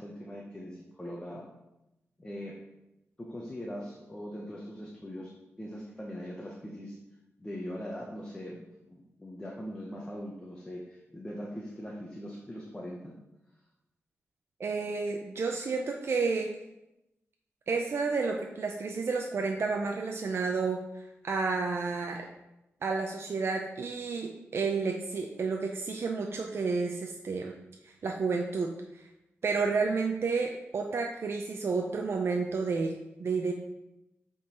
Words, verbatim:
sentimenti di psicóloga, eh, ¿tú consideras o dentro de estos estudios piensas que también hay otras crisis debido a la edad? No sé, un- ya cuando uno es más adulto, no sé, ¿es verdad que existe la crisis de los, de los cuarenta? Eh, yo siento que esa de lo que las crisis de los cuarenta va más relacionado a, a la sociedad y el exi- en lo que exige mucho que es este, la juventud. Pero realmente otra crisis o otro momento de, de,